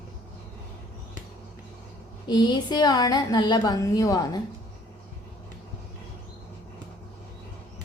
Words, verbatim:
ഈസിയുമാണ്, നല്ല ഭംഗിയുമാണ്.